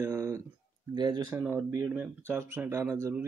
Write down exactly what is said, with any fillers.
graduation और BEd में पचास परसेंट आना ज़रूरी